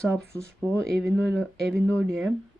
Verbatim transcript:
Sapsus bu. Evinde, evinde oynayayım.